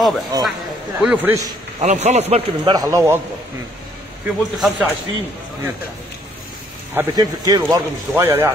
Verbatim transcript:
رابع اه كله فريش. انا مخلص مركب امبارح الله اكبر. في بولت خمسة وعشرين حبتين في الكيلو برضه مش صغير يعني.